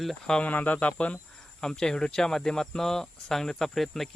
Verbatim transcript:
हवामानात आपण आमच्या व्हिडिओच्या माध्यमातून सांगण्याचा प्रयत्न केला।